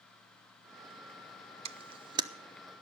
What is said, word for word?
(no speech)